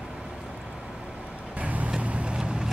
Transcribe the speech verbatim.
(no speech)